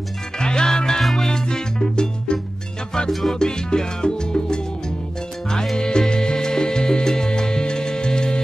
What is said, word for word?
Ayana wizi Yafatu bidya